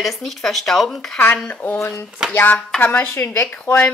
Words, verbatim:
das nicht verstauben kann und ja, kann man schön wegräumen.